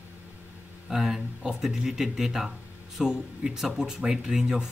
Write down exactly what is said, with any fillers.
and of the deleted data. So it supports wide range of